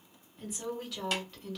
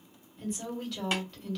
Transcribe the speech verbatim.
And so we jogged into